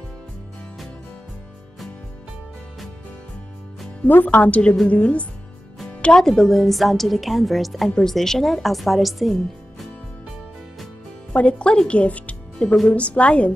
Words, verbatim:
Move on to the balloons. Draw the balloons onto the canvas and position it outside the scene. When you click a gift, the balloons fly in.